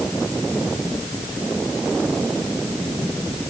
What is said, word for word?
(no speech)